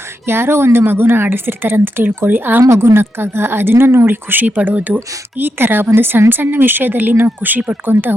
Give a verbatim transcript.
ಯಾರೋ ಒಂದು ಮಗುನ ಆಡಿಸ್ತಿರ್ತಾರೆ ಅಂತ ತಿಳ್ಕೊಳ್ಳಿ, ಆ ಮಗು ನಕ್ಕಾಗ ಅದನ್ನು ನೋಡಿ ಖುಷಿ ಪಡೋದು, ಈ ಥರ ಒಂದು ಸಣ್ಣ ಸಣ್ಣ ವಿಷಯದಲ್ಲಿ ನಾವು ಖುಷಿ ಪಟ್ಕೊತ